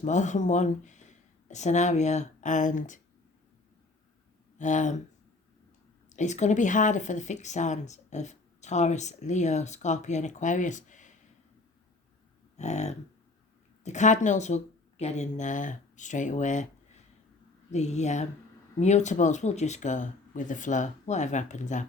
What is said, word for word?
more than one scenario, and um, it's going to be harder for the fixed signs of Taurus, Leo, Scorpio and Aquarius. Um, the cardinals will get in there straight away. The um, mutables will just go with the flow. Whatever happens, happens.